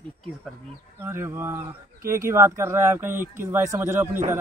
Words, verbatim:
इक्कीस कर दिए। अरे वाह, के की बात कर रहा है, कहीं इक्कीस बाईस समझ रहे हो अपनी तरह।